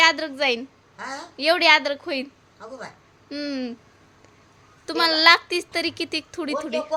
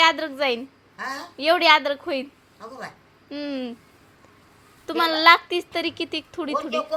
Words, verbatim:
अद्रक जाईन एवढी अद्रक होईल हम्म तुम्हाला लागतीच तरी किती थोडी थोडी